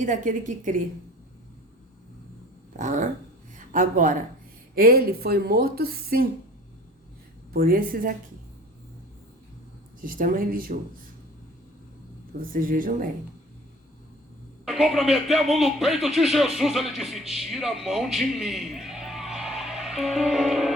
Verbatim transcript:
daquele que crê. Tá? Agora, ele foi morto sim, por esses aqui. Sistema religioso. Vocês vejam bem. Comprometer a mão no peito de Jesus, ele disse, tira a mão de mim.